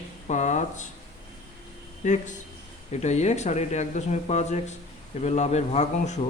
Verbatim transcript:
পাঁচ এক্স, এটা এক্স আর এটা এক দশমিক পাঁচ এক্স। এবার লাভের ভাগ অংশ